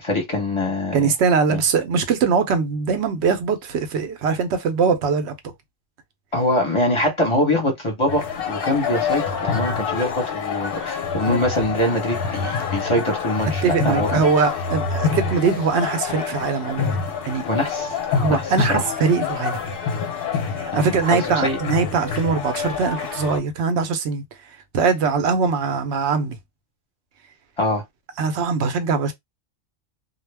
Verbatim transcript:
فريق كان كان آه، يستاهل على، بس مشكلته ان هو كان دايما بيخبط في, في عارف انت في البابا بتاع دوري الابطال. هو يعني حتى ما هو بيخبط في البابا وكان بيسيطر، يعني هو ما كانش بيخبط و- ونقول مثلا ريال مدريد بي- بيسيطر طول الماتش، اتفق لا معاك. هو كان. هو اتلتيكو مدريد هو انحس فريق في العالم عموما يعني. هو نحس هو نحس انحس بصراحة. فريق في العالم. على فكره النهائي حظه بتاع سيء. النهائي بتاع ألفين وأربعتاشر ده انا كنت صغير، كان عندي عشر سنين، كنت قاعد على القهوه مع مع عمي. اه انا طبعا بشجع